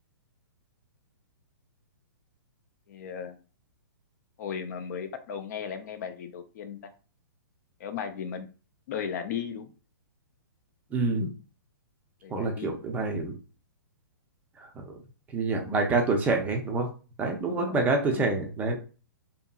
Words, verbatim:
Thì ờ, hồi mà mới bắt đầu nghe là em nghe bài gì đầu tiên ta? Cái bài gì mà đời là đi đúng không? Ừ. Đời Hoặc là là kiểu đi. cái bài ờ, cái gì nhỉ, bài ca tuổi trẻ ấy đúng không, đấy đúng rồi, bài ca tuổi trẻ đấy.